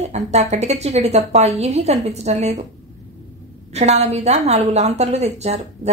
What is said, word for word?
అంతా కటిక చీకటి తప్ప ఏమీ కనిపించడం లేదు. క్షణాల మీద నాలుగు లాంతర్లు తెచ్చారు.